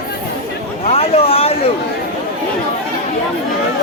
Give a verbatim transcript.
Halo, halo.